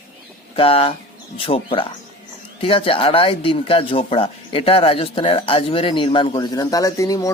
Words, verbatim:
का ঝোপড়া, ঠিক আছে, আড়াই দিন কা ঝোপড়া, এটা রাজস্থানের আজমেরে নির্মাণ করেছিলেন। তাহলে তিনি মোট